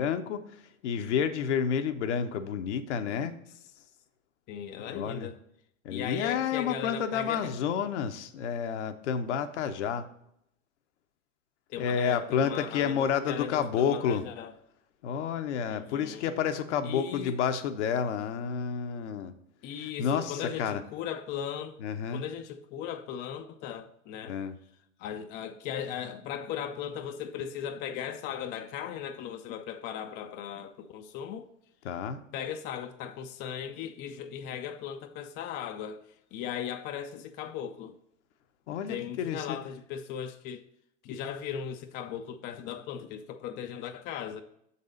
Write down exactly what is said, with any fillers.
branco e verde, vermelho e branco. É bonita, né? Sim, ela é Olha. linda. E aí aqui É a uma planta galera da pega, Amazonas, é a tambatajá. tem uma, É a é, tem planta uma que é área que morada é do negócio de caboclo. Tambatajá. Olha, por isso que aparece o caboclo E debaixo dela. Ah, isso, quando a nossa, gente cara. cura a planta, quando a Aham. gente cura a planta, né? É. A, a, que para curar a planta você precisa pegar essa água da carne, né? Quando você vai preparar para o consumo. Tá. Pega essa água que tá com sangue e, jo- e rega a planta com essa água. E aí aparece esse caboclo. Olha que Tem muitos interessante. relatos de pessoas que, que já viram esse caboclo perto da planta, que ele fica protegendo a casa.